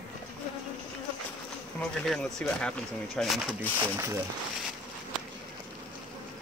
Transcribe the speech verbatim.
Come over here and let's see what happens when we try to introduce her into the